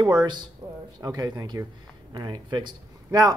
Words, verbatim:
Worse. Worse. Okay, thank you. All right, fixed. Now,